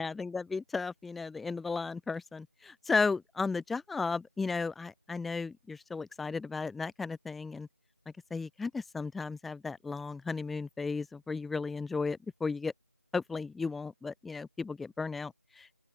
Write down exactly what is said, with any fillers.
I think that'd be tough, you know, the end of the line person. So, on the job, you know, I I know you're still excited about it and that kinda thing, and like I say, you kinda sometimes have that long honeymoon phase of where you really enjoy it before you get hopefully you won't, but, you know, people get burnout.